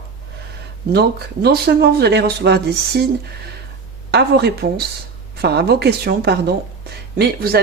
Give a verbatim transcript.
Donc, non seulement vous allez recevoir des signes à vos réponses, enfin à vos questions, pardon, mais vous allez